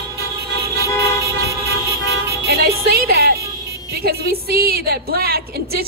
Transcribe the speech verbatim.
And I say that because we see that Black, Indigenous,